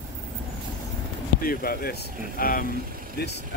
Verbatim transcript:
To you about this. Mm-hmm. um, this